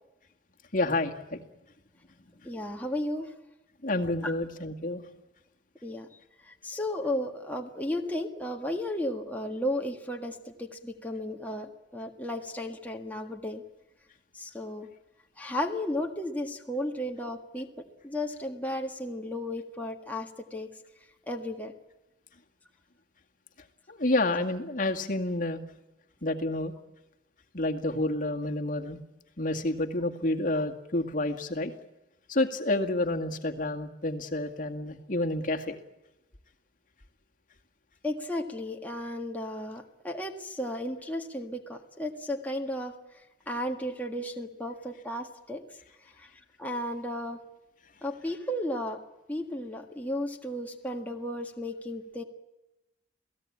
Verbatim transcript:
Yeah, hi. Hi. Yeah, how are you? I'm doing good, thank you. Yeah. So, uh, uh, you think uh, why are you uh, low effort aesthetics becoming a, a lifestyle trend nowadays? So, have you noticed this whole trend of people just embarrassing low effort aesthetics everywhere? Yeah, I mean, I've seen uh, that, you know, like the whole uh, minimal, messy, but, you know, cute, uh, cute vibes, right? So it's everywhere on Instagram, Pinterest, and even in cafe. Exactly, and uh, it's uh, interesting because it's a kind of anti-traditional perfect aesthetics, and uh, uh, people uh, people uh, used to spend hours making things